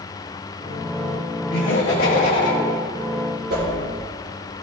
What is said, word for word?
(no speech)